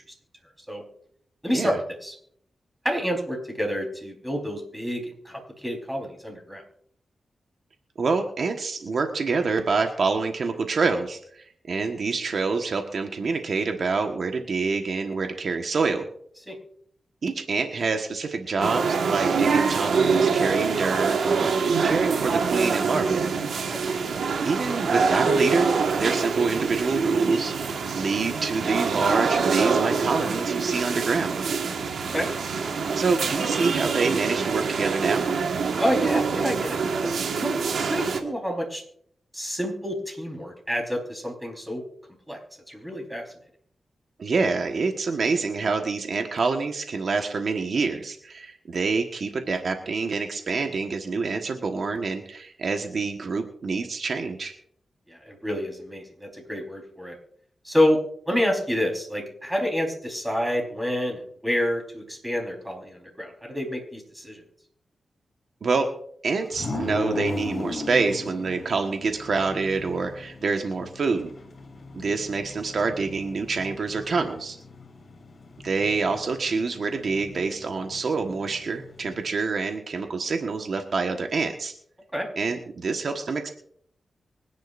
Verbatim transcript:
Interesting term. So let me start Yeah. with this. How do ants work together to build those big and complicated colonies underground? Well, ants work together by following chemical trails, and these trails help them communicate about where to dig and where to carry soil. See. Each ant has specific jobs like digging tunnels, carrying dirt, or caring for the queen and larvae. Even without a leader, their simple individual rules lead to the large maze-like colonies you see underground. Okay. So, can you see how they manage to work together now? Oh yeah, I think I get it. You know, it's pretty cool how much simple teamwork adds up to something so complex. That's really fascinating. Yeah, it's amazing how these ant colonies can last for many years. They keep adapting and expanding as new ants are born and as the group needs change. Yeah, it really is amazing. That's a great word for it. So let me ask you this: like, how do ants decide when and where to expand their colony underground? How do they make these decisions? Well, ants know they need more space when the colony gets crowded or there's more food. This makes them start digging new chambers or tunnels. They also choose where to dig based on soil moisture, temperature, and chemical signals left by other ants. Okay. And this helps them